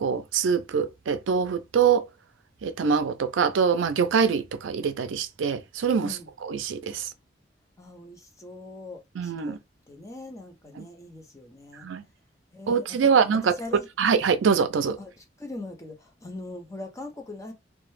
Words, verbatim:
こうスープ、え豆腐とえ卵とか、あと、まあ、魚介類とか入れたりして、それもすごうん。く美味しいです。あ、美味しそう。チキンっうん。てね、なんかね、いいですよね。はい。おえーあ、家ではなんか私あれ、作る、はいはい、どうぞどうぞ。あ、作るもんやけど、あの、ほら、韓国の